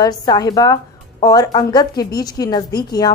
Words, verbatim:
साहिबा और अंगद के बीच की नज़दीकियाँ